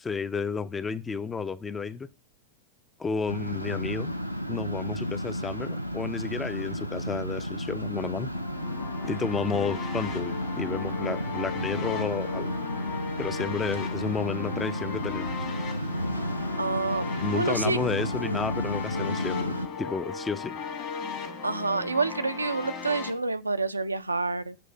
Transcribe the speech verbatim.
Sí, de dos mil veintiuno o dos mil veinte, con mi amigo. Nos vamos a su casa de Summer, o ni siquiera ahí en su casa de Asunción, normal. Y tomamos tanto y vemos Black, Black Mirror o algo. Pero siempre es un momento, una tradición que tenemos. Nunca hablamos sí. de eso ni nada, pero es lo que hacemos siempre. Tipo, sí o sí. Ajá, igual creo que una tradición también podría ser viajar.